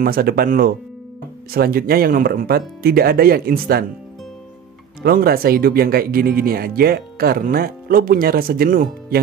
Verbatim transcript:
masa depan lo. Selanjutnya yang nomor empat, tidak ada yang instan. Lo ngerasa hidup yang kayak gini-gini aja karena lo punya rasa jenuh yang